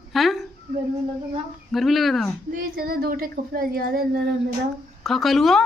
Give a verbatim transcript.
हैं गर्मी लगा था गर्मी लगा था दो कपड़ा ज्यादा लगा था खा खा लुआ